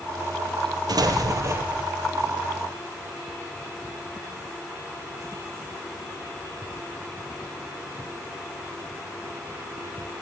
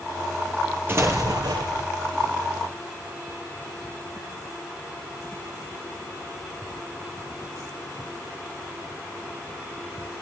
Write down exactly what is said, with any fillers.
(no speech)